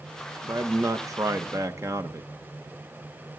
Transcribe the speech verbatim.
I have not tried back out of it.